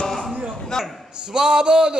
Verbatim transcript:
Swabodo.